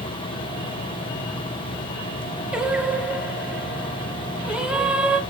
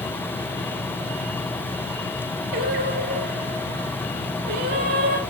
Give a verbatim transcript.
(no speech)